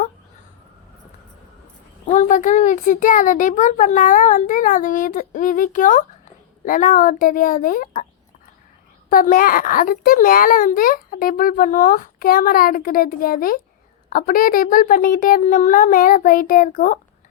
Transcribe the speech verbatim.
மூணு பக்கம் விரிச்சிட்டு அதை டிப்பர் பண்ணால் தான் வந்து அது விதி விதிக்கும், இல்லைன்னா தெரியாது. இப்போ மே அடுத்து மேலே வந்து டிப்பிள் பண்ணுவோம், கேமரா எடுக்கிறதுக்கு. அது அப்படியே டிப்பிள் பண்ணிக்கிட்டே இருந்தோம்னா மேலே போயிட்டே இருக்கும்.